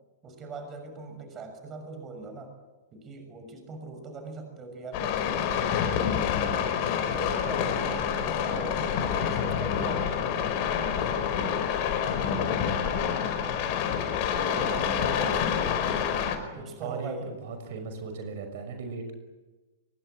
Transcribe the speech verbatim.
उसके बाद जाके तुम लाइक फैक्ट्स के साथ कुछ बोल लो ना, क्योंकि वो चीज़ तुम प्रूव तो कर नहीं सकते हो कि यार कुछ तो और होगा। एक बहुत फेमस वो चले रहता है ना डिबेट,